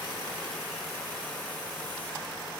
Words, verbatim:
(no speech)